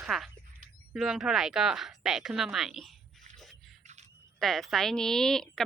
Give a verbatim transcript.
ค่ะร่วงเท่าไหร่ก็แตกขึ้นมาใหม่แต่ไซส์นี้